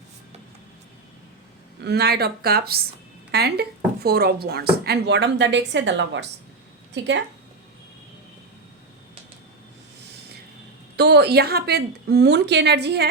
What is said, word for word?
Night of cups and four of wands and bottom the deck से the lovers, ठीक है। तो यहाँ पे मून की एनर्जी है,